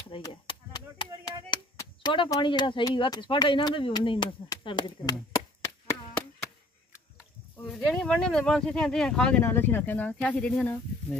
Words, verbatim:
सही है रोटी बड़ी आ गई थोड़ा पानी जरा सही हुआ थोड़ा इन्हां दा भी नहीं ना सर दिल कर हां और जेडी बनने में बन से थे खा के ना लसी ना कहना क्या सी रेडियां ना